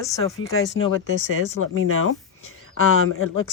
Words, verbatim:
So if you guys know what this is, let me know. Um, it looks